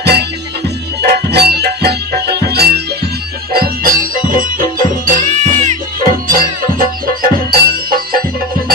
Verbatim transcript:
(no speech)